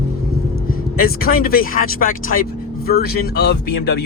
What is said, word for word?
as kind of a hatchback type version of B M W